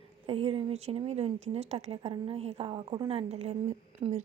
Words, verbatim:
तर हिरवी मिरचीने मी दोन तीनच टाकल्या, कारण हे गावाकडून आणलेलं मि मिर